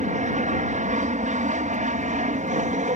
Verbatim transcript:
(no speech)